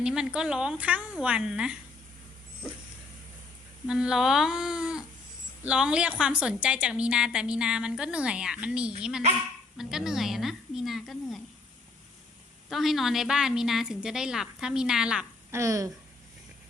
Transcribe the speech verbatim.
นี่มันก็ร้องทั้งวันนะมันร้องร้องเรียกความสนใจจากมีนาแต่มีนามันก็เหนื่อยอ่ะมันหนีมันมันก็เหนื่อยอ่ะนะมีนาก็เหนื่อยต้องให้นอนในบ้านมีนาถึงจะได้หลับถ้ามีนาหลับเออ